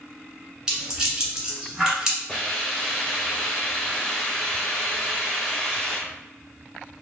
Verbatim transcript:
(no speech)